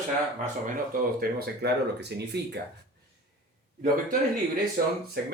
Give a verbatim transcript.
ya más o menos todos tenemos en claro lo que significa. Los vectores libres son segmentos